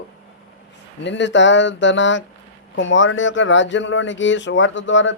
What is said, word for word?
నిన్ను తన కుమారుని యొక్క రాజ్యంలోనికి సువార్త ద్వారా